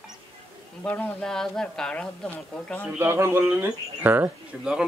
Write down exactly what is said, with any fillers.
बड़ों ला आधार कार्ड दम कोटा शिवदाखन बोलनी हां शिवदाखन